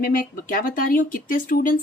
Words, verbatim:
में मैं क्या बता रही हूँ, कितने स्टूडेंट्स